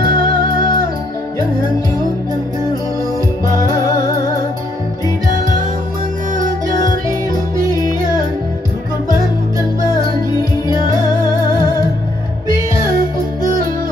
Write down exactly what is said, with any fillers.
yang hanyut dan terlupa di dalam mengejar impian, ku korbankan bahagia.